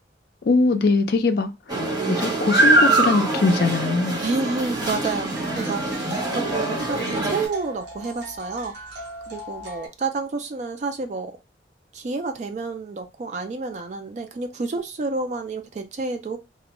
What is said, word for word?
오 네. 되게 막 뭐죠? 고슬고슬한 느낌이잖아요. 맞아요. 그래서 그것도 새우 넣고 해 봤어요. 그리고 뭐 짜장 소스는 사실 뭐 기회가 되면 넣고 아니면 안 하는데 그냥 굴소스로만 이렇게 대체해도